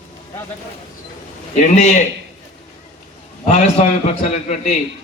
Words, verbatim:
NDA భాగస్వామ్య పక్షాలైనటువంటి